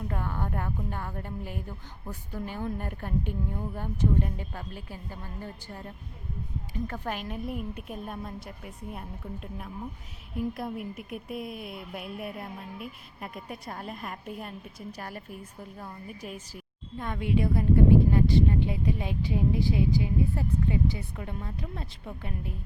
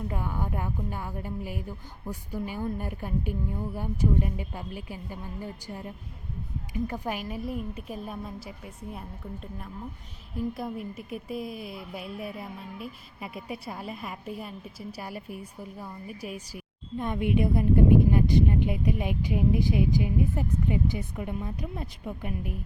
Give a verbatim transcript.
రా రాకుండా ఆగడం లేదు, వస్తూనే ఉన్నారు కంటిన్యూగా. చూడండి పబ్లిక్ ఎంతమంది వచ్చారో. ఇంకా ఫైనల్లీ ఇంటికి వెళ్దామని చెప్పేసి అనుకుంటున్నాము. ఇంకా ఇంటికైతే బయలుదేరామండి. నాకైతే చాలా హ్యాపీగా అనిపించింది, చాలా పీస్ఫుల్గా ఉంది. జై శ్రీ. నా వీడియో కనుక మీకు నచ్చినట్లయితే లైక్ చేయండి, షేర్ చేయండి, సబ్స్క్రైబ్ చేసుకోవడం మాత్రం మర్చిపోకండి.